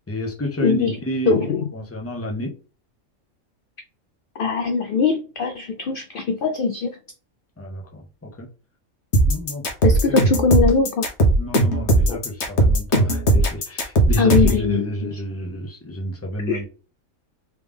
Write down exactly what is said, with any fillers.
Et est-ce que tu as une Oui, donc, idée concernant l'année? à l'année, pas du tout, je pourrais pas te dire. Ah, d'accord. Ok. Non, non, Est-ce que toi, tu c'est- connais l'année ou pas? non, non, non, déjà que je savais même pas. Ah Déjà oui, que je, oui, oui. je- je- je- je ne savais même